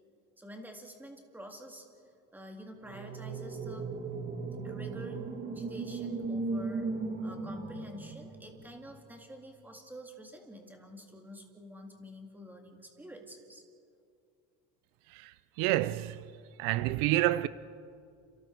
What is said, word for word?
So when the assessment process, uh, you know, prioritizes the regurgitation over uh, comprehension, it kind of naturally fosters resentment among students who want meaningful learning experiences. Yes, and the fear of